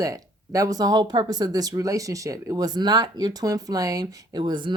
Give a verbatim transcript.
that. That was the whole purpose of this relationship. It was not your twin flame. It was not